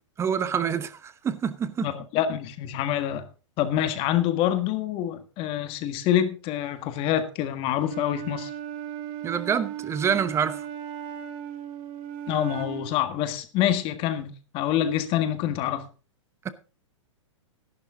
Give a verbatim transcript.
هو ده حماده. آه لا، مش مش حمادة لا. طب ماشي، عنده برضو آه سلسلة آه كافيهات كده معروفة أوي في مصر. ايه ده بجد؟ ازاي انا مش عارفه؟ اه ما هو صعب، بس ماشي أكمل هقول لك جيس تاني ممكن تعرفه.